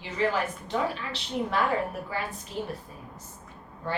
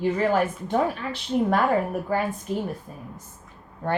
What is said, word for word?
you realize don't actually matter in the grand scheme of things, right?